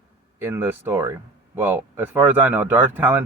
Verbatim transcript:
in the story. Well, as far as I know, Darth Talon